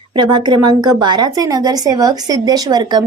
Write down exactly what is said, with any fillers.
प्रभाग क्रमांक बाराचे नगरसेवक सिद्धेश्वर कम